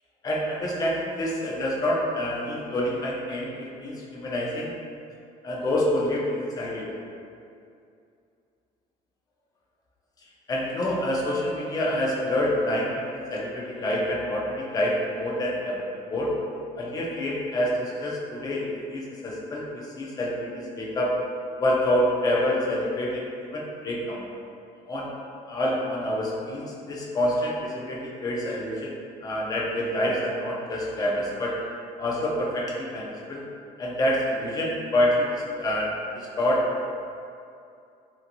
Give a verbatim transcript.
And understanding this uh, does not uh, mean glorifying pain, it means humanizing uh, those who lived inside it. And you know, uh, social media has blurred the line between celebrity life and ordinary life more than ever before. Earlier, fame as discussed today, it feels accessible. We see celebrities wake up, work out, travel, celebrate, and even break down on all on our screens. This constant visibility creates an illusion uh, that their lives are not just glamorous but also perfectly manageable, and that illusion quietly dis- uh, distort